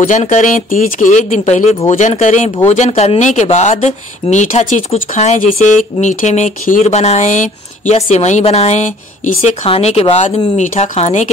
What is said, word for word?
भोजन करें, तीज के एक दिन पहले भोजन करें। भोजन करने के बाद मीठा चीज कुछ खाएं, जैसे मीठे में खीर बनाएं या सेवई बनाएं। इसे खाने के बाद मीठा खाने के